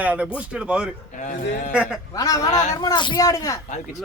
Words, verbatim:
அந்த booster power. வேணா வேணா நர்மனா ஃப்ரீயா ஆடுங்க.